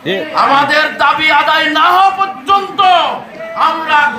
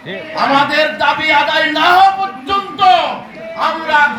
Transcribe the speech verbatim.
আমাদের দাবি আদায় না হওয়া পর্যন্ত আমরা